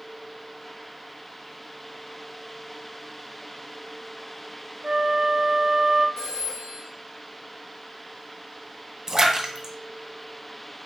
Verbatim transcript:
(no speech)